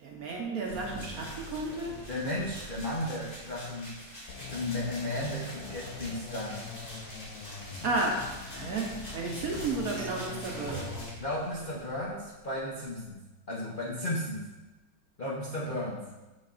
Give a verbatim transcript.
Der Man, der Sachen schaffen konnte? Der Mensch, der Mann, der Sachen, der Man, der Dings dann. Ah, hä? Bei den Simpsons oder genau bei Mister Burns? Laut Mister Burns bei den Simpsons. Also bei den Simpsons. Laut Mister Burns.